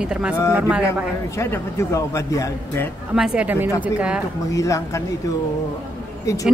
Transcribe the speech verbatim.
Ini termasuk uh, normal ya Pak ya? Saya dapat juga obat diabetes. Masih ada minum juga. Untuk menghilangkan itu insulin.